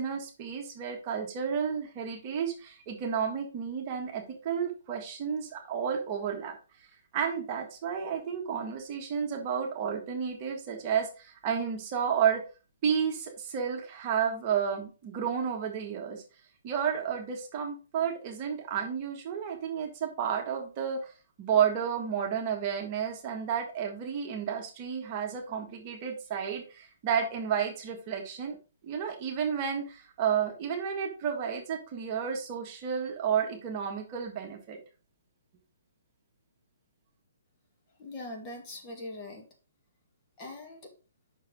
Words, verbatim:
in a space where cultural heritage, economic need, and ethical questions all overlap. And that's why I think conversations about alternatives such as ahimsa or peace silk have uh, grown over the years. Your uh, discomfort isn't unusual. I think it's a part of the border modern awareness, and that every industry has a complicated side that invites reflection. You know, even when uh, even when it provides a clear social or economical benefit. Yeah, that's very right. And